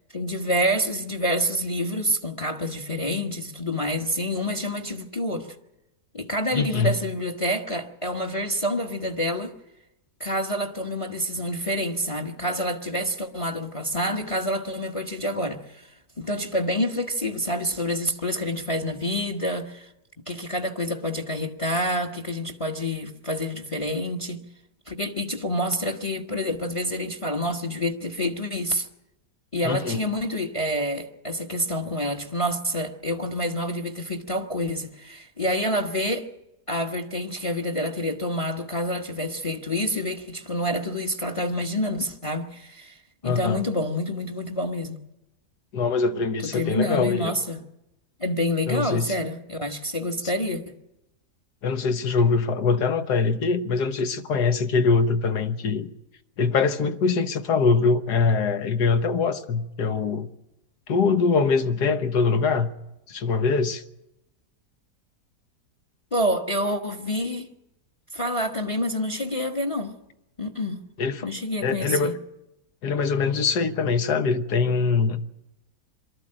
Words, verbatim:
Tem diversos e diversos livros com capas diferentes e tudo mais, assim, um mais chamativo que o outro. E cada livro Uhum. dessa biblioteca é uma versão da vida dela, caso ela tome uma decisão diferente, sabe? Caso ela tivesse tomado no passado e caso ela tome a partir de agora. Então, tipo, é bem reflexivo, sabe? Sobre as escolhas que a gente faz na vida, o que que cada coisa pode acarretar, o que que a gente pode fazer de diferente. Porque, e, tipo, mostra que, por exemplo, às vezes a gente fala, nossa, eu devia ter feito isso. E ela tinha Uhum. muito é, essa questão com ela, tipo, nossa, eu quanto mais nova devia ter feito tal coisa. E aí ela vê a vertente que a vida dela teria tomado caso ela tivesse feito isso e vê que, tipo, não era tudo isso que ela estava imaginando, sabe? Então é muito Aham. bom, muito, muito, muito bom mesmo. Não, mas a Tô premissa é bem terminando, legal. hein? E Nossa, é bem eu não legal, sei se, sério. Eu acho que você gostaria. eu não sei se você já ouviu falar, vou até anotar ele aqui, mas eu não sei se você conhece aquele outro também que ele parece muito com isso aí que você falou, viu? É, ele ganhou até o Oscar, que é o Tudo ao Mesmo Tempo, em Todo Lugar. Você chegou a ver esse? Bom, eu ouvi falar também, mas eu não cheguei a ver, não. Uh-uh. Ele, Não fa- cheguei a é, ele, é, ma- conhecer. ele é mais ou menos isso aí também, sabe? Ele tem um,